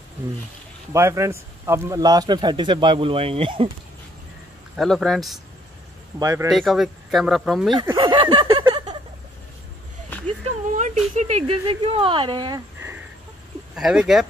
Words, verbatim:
Bye friends, अब last में fatty से bye बुलवाएंगे। Hello friends, bye friends, take away camera from me. इसका मुंह टी शर्ट एक जैसे क्यों आ रहे हैं? Have a gap.